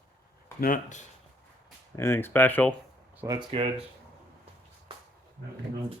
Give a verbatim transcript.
Not anything special, so that's good. No, no